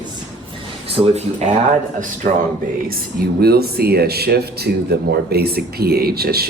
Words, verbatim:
So if you add a strong base, you will see a shift to the more basic pH, a shift